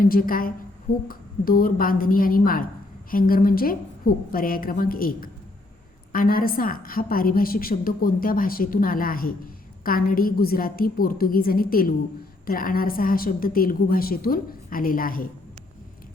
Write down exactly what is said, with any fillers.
म्हणजे काय? हुक, दोर, बांधणी आणि माळ. हँगर म्हणजे हुक. पर्याय क्रमांक एक. अनारसा हा पारिभाषिक शब्द कोणत्या भाषेतून आला आहे? कानडी, गुजराती, पोर्तुगीज आणि तेलुगू. तर अनारसा हा शब्द तेलुगू भाषेतून आलेला आहे.